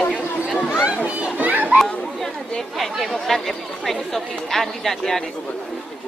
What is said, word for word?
they can give up that finish up his Andy that they are